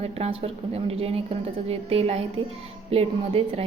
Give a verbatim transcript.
Transfer करते, म्हणजे जेणेकरून त्याचं जे तेल आहे ते प्लेटमध्येच राहील.